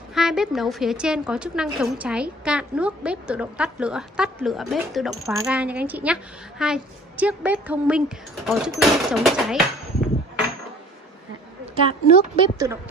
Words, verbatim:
Hai bếp nấu phía trên có chức năng chống cháy, cạn nước, bếp tự động tắt lửa, tắt lửa, bếp tự động khóa ga nha các anh chị nhé. Hai chiếc bếp thông minh có chức năng chống cháy, cạn nước, bếp tự động